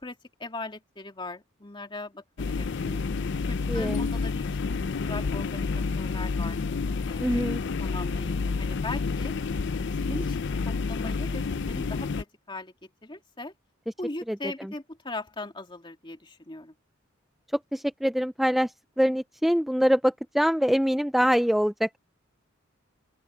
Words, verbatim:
pratik ev aletleri var. Bunlara bakabilirsin. Çok Çocukların iyi. odaları için durak organizatörler var. Hı hı. Eee, zamanla ilgili. Hani, belki senin için toplamayı ve düzeni daha pratik hâle getirirse bu Teşekkür yük de bir ederim. de bu taraftan azalır diye düşünüyorum. Çok teşekkür ederim paylaştıkların için. Bunlara bakacağım ve eminim daha iyi olacak.